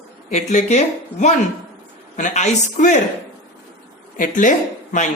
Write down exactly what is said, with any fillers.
એટલે કે વન અને આઈ સ્ક્વેર એટલે માઇનસ